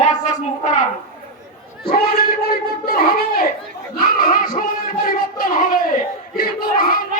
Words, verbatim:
সমাজের পরিবর্তন হবে, পরিবর্তন হবে, কিন্তু